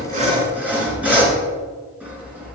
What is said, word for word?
(no speech)